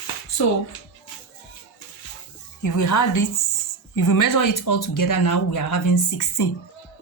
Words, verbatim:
So if we add it, if we measure it all together now, we are having sixteen.